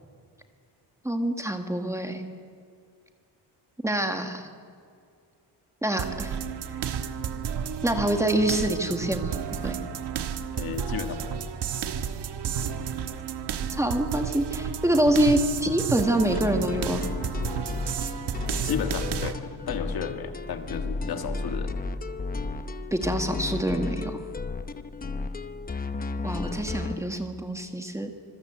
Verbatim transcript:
通常不会。那那那他会在浴室里出现吗？不会。诶，基本上不会。长方形这个东西基本上每个人都有啊。基本上有，但有些人没有，但就是比较少数的人。比较少数的人没有。哇，我在想有什么东西是